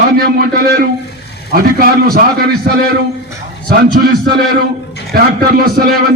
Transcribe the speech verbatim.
ధాన్యం వంటలేరు, అధికారులు సహకరిస్తలేరు, సంచులు ఇస్తలేరు, ట్రాక్టర్లు వస్తలేవని